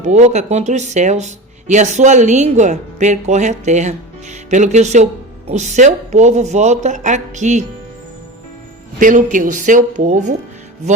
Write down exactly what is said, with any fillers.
boca contra os céus, e a sua língua percorre a terra, pelo que o seu, o seu povo volta aqui, pelo que o seu povo